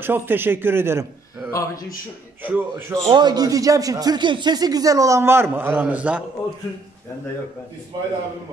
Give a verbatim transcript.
Çok teşekkür ederim. Evet. Abicim şu şu şu o arkadaş, gideceğim şimdi. Ha. Türkiye sesi güzel olan var mı aramızda? Evet, o, o, ben de yok ben. İsmail abim var.